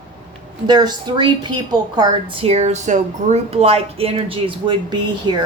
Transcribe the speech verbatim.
There's three people cards here, so group-like energies would be here.